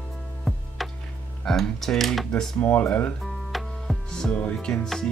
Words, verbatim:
and take the small L, so you can see